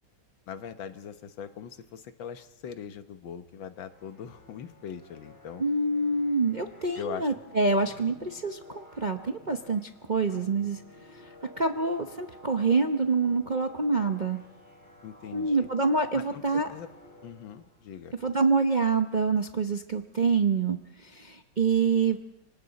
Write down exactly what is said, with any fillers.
Na verdade, os acessórios é como se fosse aquela cereja do bolo que vai dar todo o enfeite ali. Então, Hum, eu eu tenho acho. até, eu acho que nem preciso comprar. Eu tenho bastante coisas, mas acabo sempre correndo, não, não coloco nada. Hum, eu Entendi. vou dar uma, eu Mas vou não dar, precisa. Uhum, diga. eu vou dar uma olhada nas coisas que eu tenho. E